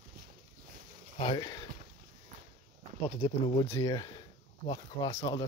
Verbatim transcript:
Right, about to dip in the woods here, walk across all the